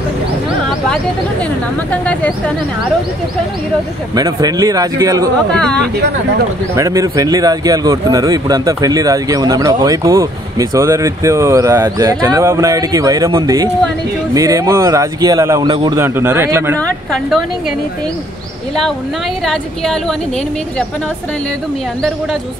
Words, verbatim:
ఆ బాధ్యతలు నేను నమ్మకంగా చేస్తానని ఆ రోజు చెప్పాను, ఈ రోజు చెప్పాను. మేడం ఫ్రెండ్లీ రాజకీయాలు మేడం మీరు ఫ్రెండ్లీ రాజకీయాలు కోరుతున్నారు, ఇప్పుడు అంతా ఫ్రెండ్లీ రాజకీయం ఉందా మేడం? ఒకవైపు మీ సోదరుడితో చంద్రబాబు నాయుడుకి వైరం ఉంది, మీరేమో రాజకీయాలు అలా ఉండకూడదు అంటున్నారు, ఎట్లా మేడం? Not condoning anything. ఇలా ఉన్నాయి రాజకీయాలు అని నేను మీకు చెప్పనవసరం లేదు, మీ అందరు కూడా చూస్తారు.